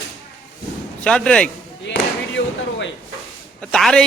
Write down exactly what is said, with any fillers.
Short track. Video ઉતારો ભાઈ તારે